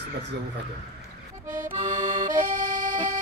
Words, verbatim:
Merci d'avoir fait.